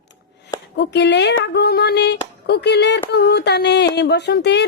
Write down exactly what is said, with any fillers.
কোকিলের আগমনে কোকিলের কুহুতানে বসন্তের